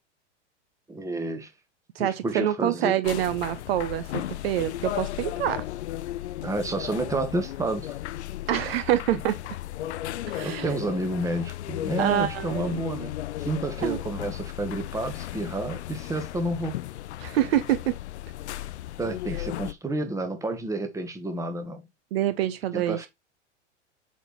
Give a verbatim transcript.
Isso. Você A gente acha que você podia não fazer. consegue, né, uma folga sexta-feira? Porque eu posso tentar. Ah, é só se eu meter um atestado. Eu tenho uns amigos médicos. É, acho que é uma boa, né? Quinta-feira eu começo a ficar gripado, espirrar, e sexta eu não vou. Então, tem que ser construído, né? Não pode de repente do nada, não. De repente fica Quinta, doente.